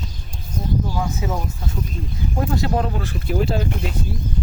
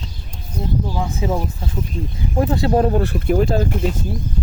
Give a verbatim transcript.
ওগুলো মাছের অবস্থা শুটকি, ওই পাশে বড় বড় শুটকি, ওইটা একটু দেখি।